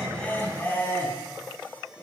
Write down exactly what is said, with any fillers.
(no speech)